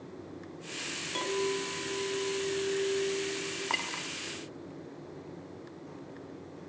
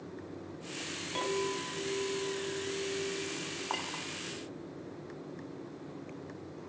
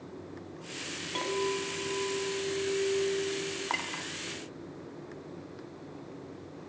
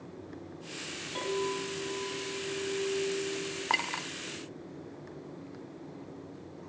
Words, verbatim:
(no speech)